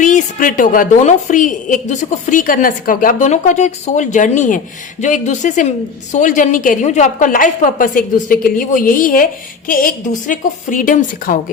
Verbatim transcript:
Free spirit होगा, दोनों free, एक दूसरे को फ्री करना सिखाओगे। आप दोनों का जो एक सोल जर्नी है, जो एक दूसरे से सोल जर्नी कह रही हूँ, जो आपका लाइफ पर्पस एक दूसरे के लिए, वो यही है कि एक दूसरे को फ्रीडम सिखाओगे।